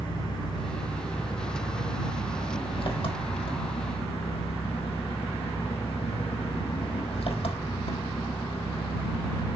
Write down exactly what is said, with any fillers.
(no speech)